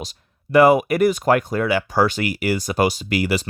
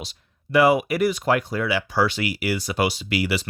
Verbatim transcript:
though it is quite clear that Percy is supposed to be this